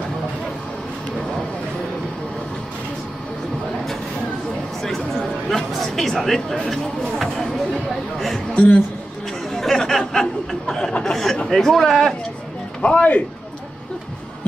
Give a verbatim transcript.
seisad ette. Tere! Ei kuule! Hai!